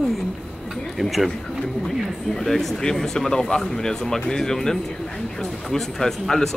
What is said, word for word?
Im Gym. Weil der extrem müsst ihr mal darauf achten, wenn ihr so Magnesium nimmt, dass mit größtenteils alles